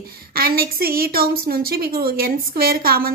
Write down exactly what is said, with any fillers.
and next ఈ terms నుంచి మీకు ఎన్ స్క్వేర్ కామన్